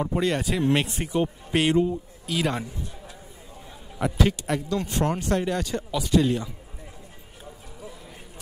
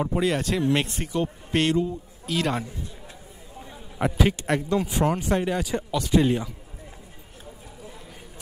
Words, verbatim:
পরপরই আছে Mexico, Peru, Iran, আর ঠিক একদম ফ্রন্ট সাইডে আছে অস্ট্রেলিয়া।